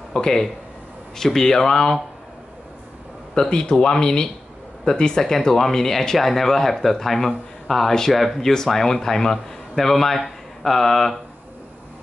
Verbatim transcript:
Okay, should be around thirty to one minute, thirty seconds to one minute. Actually, I never have the timer. Ah, I should have used my own timer. Never mind. Uh,